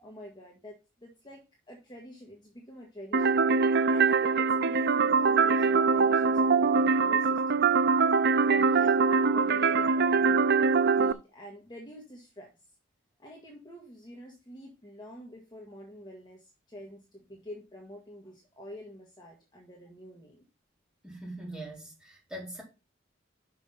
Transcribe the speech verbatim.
Oh my god, that's that's like a tradition. It's become a tradition, and I think it's amazing how these you know traditions support the nervous system from young when they get involved, eat and reduce the stress, and it improves you know sleep long before modern wellness trends to begin promoting this oil massage under a new name. Yes, that's